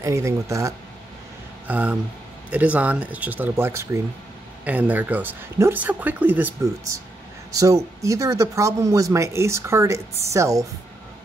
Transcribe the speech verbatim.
anything with that. Um, it is on, it's just on a black screen, and there it goes. Notice how quickly this boots. So either the problem was my Ace card itself,